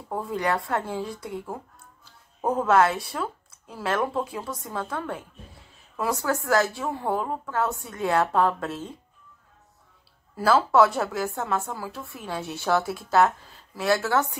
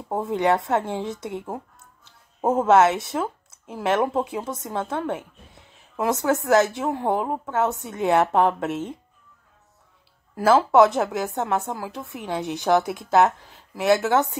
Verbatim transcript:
polvilhar a farinha de trigo por baixo e mela um pouquinho por cima também. Vamos precisar de um rolo para auxiliar para abrir. Não pode abrir essa massa muito fina, gente. Ela tem que estar meio grossinha.